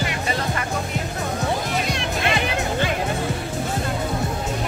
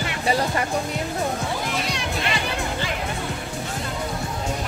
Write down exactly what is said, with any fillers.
Se lo está comiendo.